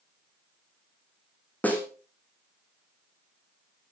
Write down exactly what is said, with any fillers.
(no speech)